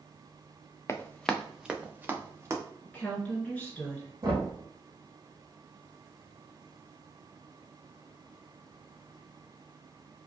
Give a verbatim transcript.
Count understood.